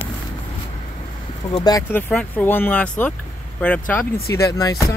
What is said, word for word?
We'll go back to the front for one last look. Right up top, you can see that nice sun.